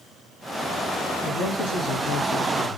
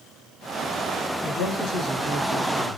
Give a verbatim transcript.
The process is